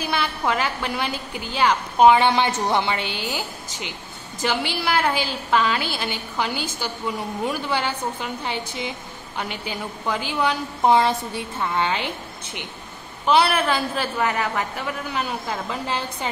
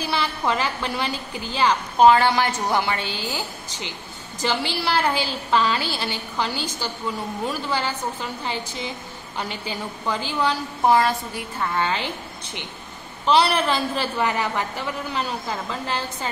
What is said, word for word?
માં ખોરાક બનવાની ક્રિયા પર્ણમાં જોવા મળે છે। જમીનમાં રહેલ પાણી અને ખનિજ તત્વોનું મૂળ દ્વારા શોષણ થાય છે અને તેનું પરિવહન પર્ણ સુધી થાય છે। પર્ણરંધ્ર દ્વારા વાતાવરણમાંનો કાર્બન ડાયોક્સાઇડ